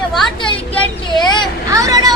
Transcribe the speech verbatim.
வார்த்தை கேட்டு அவரோட